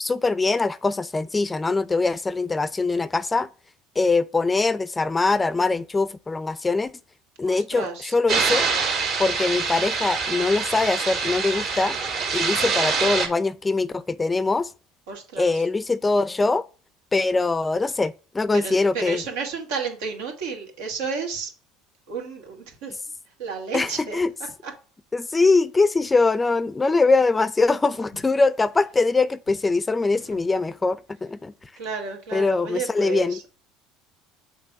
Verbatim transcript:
súper bien a las cosas sencillas, ¿no? No te voy a hacer la instalación de una casa, eh, poner, desarmar, armar enchufes, prolongaciones. De hecho, Ostras. yo lo hice porque mi pareja no lo sabe hacer, no le gusta, y lo hice para todos los baños químicos que tenemos. Ostras. Eh, lo hice todo yo, pero no sé, no Pero, considero pero eso que... no es un talento inútil, eso es un, un- la leche. Sí, qué sé yo, no, no le veo demasiado futuro. Capaz tendría que especializarme en eso y me iría mejor. Claro, claro. Pero me Oye, sale bien. pues